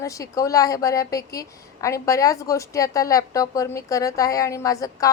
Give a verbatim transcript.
शिकवलं आहे बऱ्यापैकी आणि बऱ्याच गोष्टी आता लॅपटॉपवर मी करत आहे आणि माझं काम